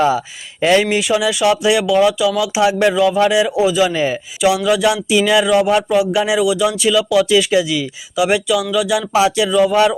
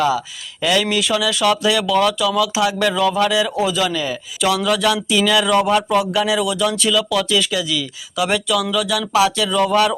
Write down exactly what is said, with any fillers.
এই মিশনের সবথেকে বড় চমক থাকবে রোভারের ওজনে। চন্দ্রযান তিনের রোভার প্রজ্ঞানের ওজন ছিল পঁচিশ কেজি, তবে চন্দ্রযান পাঁচের রোভার